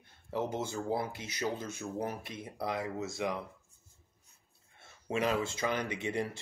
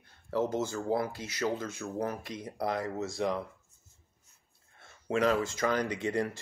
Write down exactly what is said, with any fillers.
elbows are wonky, shoulders are wonky. I was, uh, when I was trying to get into